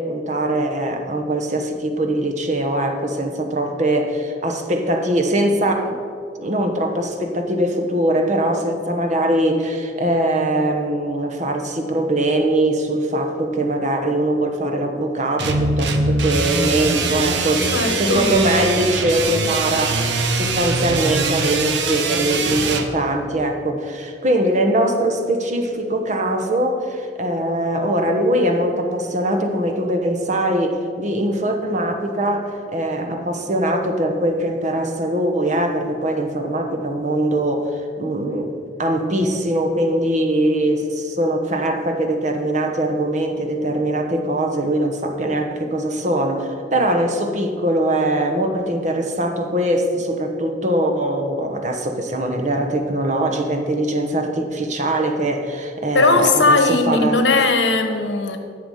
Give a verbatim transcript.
puntare a un qualsiasi tipo di liceo, ecco, senza troppe aspettative, senza non troppe aspettative future, però senza magari ehm, farsi problemi sul fatto che magari uno vuole fare l'avvocato piuttosto che il medico. Ecco, secondo me il liceo prepara sostanzialmente a delle spese più importanti, ecco. Quindi nel nostro specifico caso, eh, ora lui è molto appassionato, come tu ben sai, di informatica, è appassionato per quel che interessa a lui, eh, perché poi l'informatica è un mondo mh, ampissimo, quindi sono certa che determinati argomenti, determinate cose lui non sappia neanche cosa sono, però nel suo piccolo è molto interessato a questo, soprattutto adesso che siamo nell'era tecnologica, intelligenza artificiale che eh, Però adesso sai, fa non è